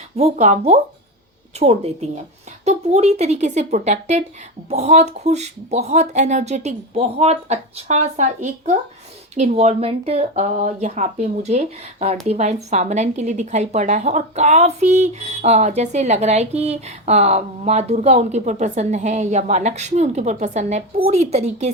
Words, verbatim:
वो काम वो छोड़ देती हैं। तो पूरी तरीके से प्रोटेक्टेड, बहुत खुश, बहुत एनर्जेटिक, बहुत अच्छा सा एक इन्वॉल्वमेंट यहाँ पे मुझे डिवाइन फेमिनिन के लिए दिखाई पड़ा है। और काफ़ी जैसे लग रहा है कि माँ दुर्गा उनके ऊपर प्रसन्न है या माँ लक्ष्मी उनके ऊपर प्रसन्न है। पूरी तरीके